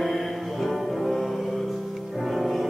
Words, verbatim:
(no speech)